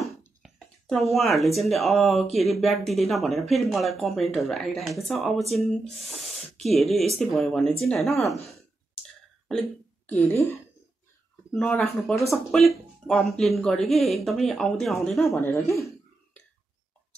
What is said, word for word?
तर उहाँहरूले चाहिँ के अरे ब्याक दिँदैन भनेर फेरि मलाई कमेन्टहरू आइरहेको छ। अब चाहिँ के अरे यस्तै भयो भने चाहिँ हैन अलिक के अरे नराख्नु पर्यो। सबैले कम्प्लेन गर्यो कि एकदमै आउँदै आउँदैन भनेर कि